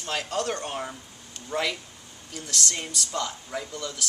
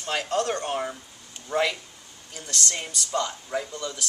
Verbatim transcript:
my other arm right in the same spot, right below the